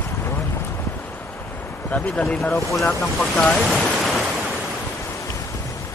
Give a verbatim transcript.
Sabi, dali na raw po lahat ng pagkain.